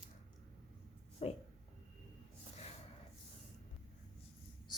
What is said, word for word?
Wait.